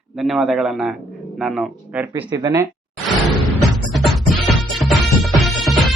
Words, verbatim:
ಧನ್ಯವಾದಗಳನ್ನು ನಾನು ಅರ್ಪಿಸ್ತಿದ್ದೇನೆ.